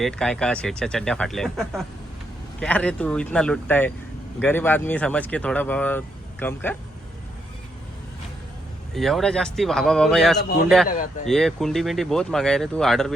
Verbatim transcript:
शेठ काय का शेठच्या चड्ड्या फाटल्या क्या रे तू इतना लुटता है गरीब आदमी समझ के थोड़ा बहुत कम कर एवढ्या जास्ती बाबा बाबा या कुंड्या ये कुंडी बिंडी बहुत मागाय रे तू ऑर्डर